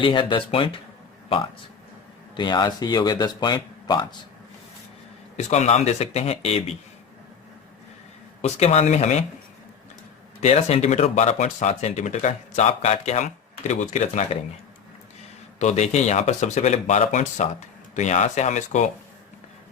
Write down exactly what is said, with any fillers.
है दस पॉइंट पांच, तो यहां से ये हो गया दस पॉइंट पांच। इसको हम नाम दे सकते हैं ए बी। उसके बाद में हमें तेरह सेंटीमीटर और बारह पॉइंट सात सेंटीमीटर का चाप काट के हम त्रिभुज की रचना करेंगे। तो देखिए यहाँ पर सबसे पहले बारह पॉइंट सात, तो यहाँ से हम इसको